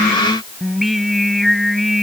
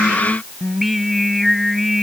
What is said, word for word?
(no speech)